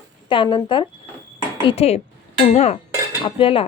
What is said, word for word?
त्यानंतर इथे पुन्हा आपल्याला